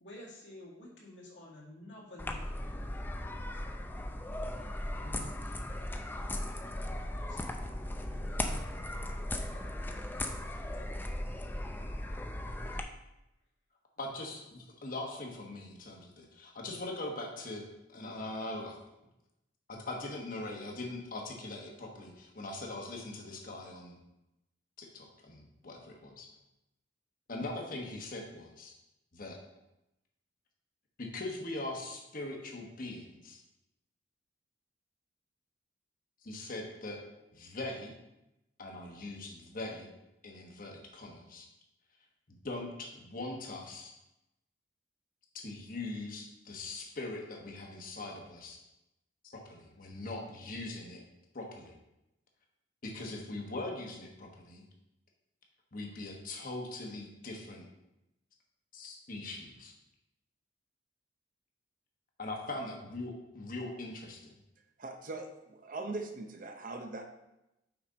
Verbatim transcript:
We are seeing wickedness on another level. I just, last thing from me in terms of this, I just want to go back to, and I, I, I didn't narrate it, I didn't articulate it properly when I said I was listening to this guy on TikTok and whatever it was. Another thing he said was that because we are spiritual beings, he said that they, and I use they in inverted commas, don't want us to use the spirit that we have inside of us properly. We're not using it properly. Because if we were using it properly, we'd be a totally different species. And I found that real, real interesting. So I'm listening to that. How did that